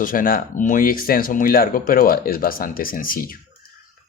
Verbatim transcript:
Suena muy extenso, muy largo, pero es bastante sencillo.